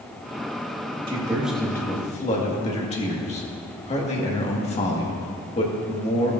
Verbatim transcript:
She burst into a flood of bitter tears, partly in her own folly, but more